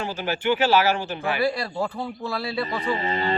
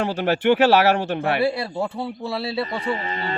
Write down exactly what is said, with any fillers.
মতন ভাই, চোখে লাগার মতন ভাই। এর গঠন প্রণালীটা কত